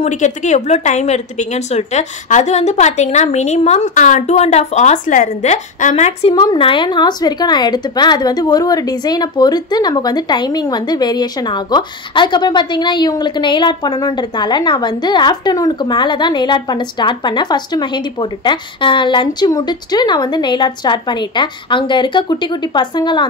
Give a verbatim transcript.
முடிக்கிறதுக்கு எவ்வளோ டைம் எடுத்துப்பீங்கன்னு சொல்லிட்டு. அது வந்து பார்த்தீங்கன்னா மினிமம் டூ அண்ட் ஆஃப் ஹவர்ஸ்ல இருந்து மேக்ஸிமம் நைன் ஹவர்ஸ் வரைக்கும் நான் எடுத்துப்பேன். அது வந்து ஒரு ஒரு டிசைனை பொறுத்து நமக்கு வந்து டைமிங் வந்து வேரியேஷன் ஆகும். அதுக்கப்புறம் பார்த்தீங்கன்னா இவங்களுக்கு நெயில் ஆர்ட் பண்ணணுன்றதுனால நான் வந்து ஆஃப்டர்நூனுக்கு மேலே தான் நெயில் ஆர்ட் பண்ண ஸ்டார்ட் பண்ணேன். ஃபர்ஸ்ட் மெஹந்தி போட்டுட்டேன். லஞ்சு முடிச்சுட்டு நான் வந்து நெயில் ஆர்ட் ஸ்டார்ட் பண்ணிட்டேன். அங்கே இருக்க குட்டி குட்டி பசங்களாம்